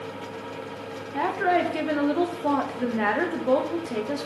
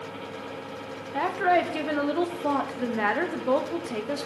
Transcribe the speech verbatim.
After I have given a little thought to the matter, the boat will take us